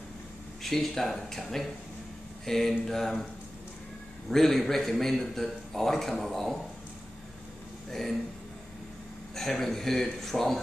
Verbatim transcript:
She started coming and um, really recommended that I come along, and having heard from